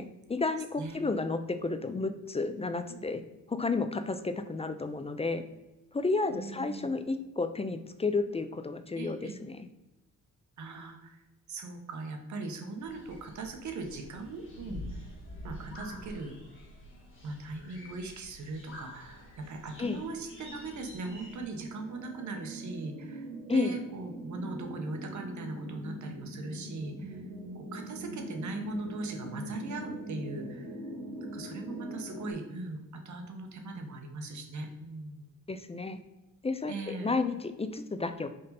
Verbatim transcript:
意外にこう気分が乗ってくるとむっつ、ななつで他にも片付けたくなると思うので、とりあえず最初のいっこ手につけるっていうことが重要ですね。ああ、そうか、やっぱりそうなると片付ける時間、うん、まあ、片付ける、まあ、タイミングを意識するとか、やっぱり後ええ、回しってダメですね。本当に時間もなくなるし、で、ええ、こう、物をどこに置いたかみたいなことになったりもするし、こう片付けてないもの同士が混ざり合うっていう、なんかそれもまたすごい、うん、後々の手間でもありますしね。うん、ですね。で、そうやって毎ええ日いつつだけを